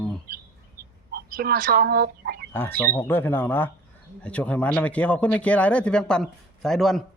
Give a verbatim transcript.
อืมคิดมาสองหกอ่ะสองหกด้วยพี่น้องเนาะให้โชคให้มันนะแม่เก๋ขอบคุณแม่เก๋หลายเด้อที่แบ่งปันสายด่วน